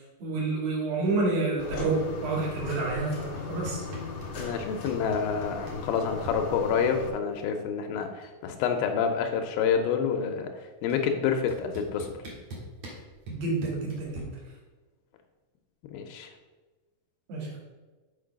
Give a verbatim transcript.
وال وعمومًا هي تجربة وعودة البال عليها ف فبس. أنا شايف إن خلاص هنتخرّج أهو قريب، فأنا شايف إن إحنا نستمتع بقى بآخر شوية دول و نmake it perfect as it possible. جدًا، جدًا، جدًا. ماشي. ماشي.